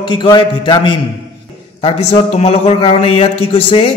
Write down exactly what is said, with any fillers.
কি কয় ভিটামিন। তাৰ পিছত তোমালোকৰ কাৰণে ইয়াত কি কৈছে